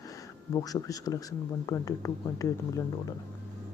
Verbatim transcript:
Box office collection one hundred twenty-two point eight million dollars.